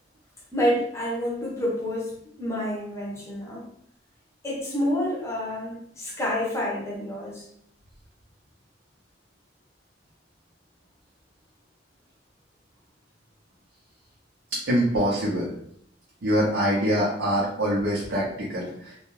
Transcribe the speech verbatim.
But I want to propose my invention now. It's more um, sci-fi than yours. Impossible. Your idea are always practical.